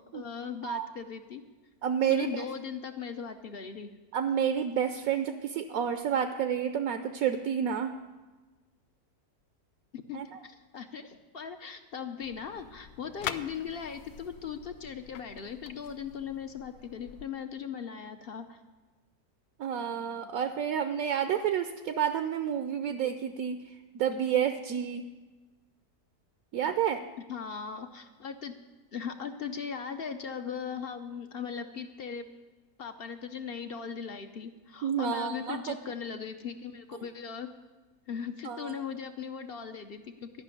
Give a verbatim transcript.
अ, बात कर रही थी। अब मेरी मतलब दो दिन तक मेरे से बात नहीं करी थी। अब मेरी बेस्ट फ्रेंड जब किसी और से बात करेगी तो मैं तो चिढ़ती ही ना, है ना। अरे पर तब भी ना, वो तो एक दिन के लिए आई थी, तो फिर तू तो चिढ़ के बैठ गई, फिर दो दिन तूने मेरे से बात नहीं करी, फिर मैंने तुझे मनाया था। हाँ, और फिर हमने, याद है, फिर उसके बाद हमने मूवी भी देखी थी, द बी एफ जी, याद है। हाँ। और तु हाँ, और तुझे याद है जब हम मतलब कि तेरे पापा ने तुझे नई डॉल दिलाई थी, और मैं आगे फिर जिद हाँ। करने लगी थी कि मेरे को भी, और फिर तूने हाँ। मुझे अपनी वो डॉल दे दी थी, क्योंकि